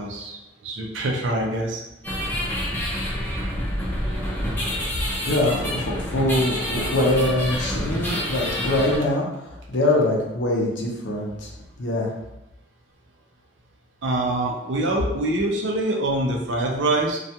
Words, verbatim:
was super, I guess. Yeah, for, for what I'm seeing like right now, they are like way different. Yeah. Uh, we all, we usually on the fried rice